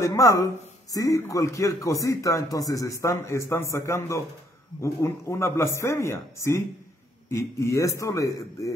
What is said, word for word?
de mal, ¿sí? Cualquier cosita, entonces están, están sacando un, una blasfemia, ¿sí? Y, y esto le...